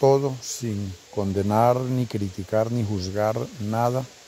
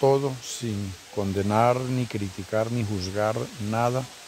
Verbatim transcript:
todo sin condenar, ni criticar, ni juzgar nada.